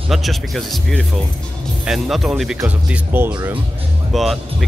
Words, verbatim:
Not just because it's beautiful, and not only because of this ballroom, but because